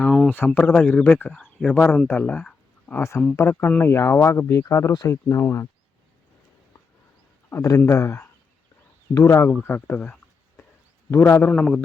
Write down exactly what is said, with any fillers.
ನಾವು ಸಂಪರ್ಕದಾಗ ಇರಬೇಕು, ಇರಬಾರ್ದಂತಲ್ಲ. ಆ ಸಂಪರ್ಕವನ್ನು ಯಾವಾಗ ಬೇಕಾದರೂ ಸಹಿತ ನಾವು ಅದರಿಂದ ದೂರ ಆಗಬೇಕಾಗ್ತದೆ. ದೂರ ಆದರೂ ನಮಗೆ